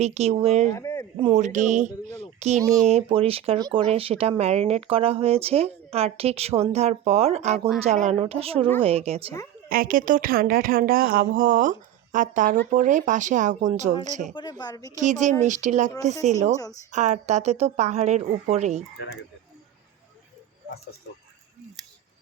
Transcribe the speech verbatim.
গুপি কিউয়ের মুরগি কিনে পরিষ্কার করে সেটা ম্যারিনেট করা হয়েছে। আর ঠিক সন্ধ্যার পর আগুন জ্বালানোটা শুরু হয়ে গেছে। একে তো ঠান্ডা ঠান্ডা আবহাওয়া, আর তার উপরে পাশে আগুন জ্বলছে, কি যে মিষ্টি লাগতেছিল। আর তাতে তো পাহাড়ের উপরেই।